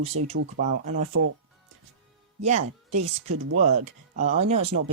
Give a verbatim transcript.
also talk about, and I thought, yeah, this could work. Uh, I know it's not